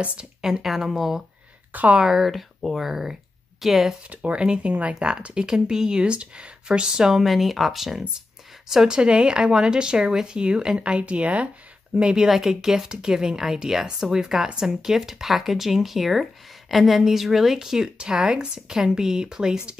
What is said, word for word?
just an animal card or gift or anything like that. It can be used for so many options. So today I wanted to share with you an idea, maybe like a gift giving idea. So we've got some gift packaging here, and then these really cute tags can be placed